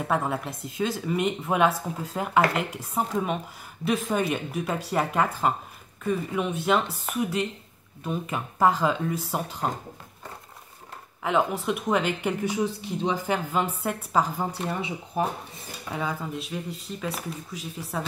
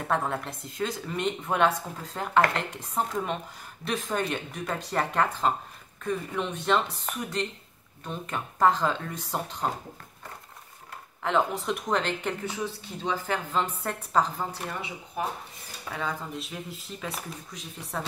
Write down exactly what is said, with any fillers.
pas dans la plastifieuse, mais voilà ce qu'on peut faire avec simplement deux feuilles de papier A quatre que l'on vient souder donc par le centre. Alors on se retrouve avec quelque chose qui doit faire vingt-sept par vingt et un je crois. Alors attendez, je vérifie parce que du coup j'ai fait ça